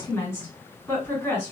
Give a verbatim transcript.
commenced, but progressed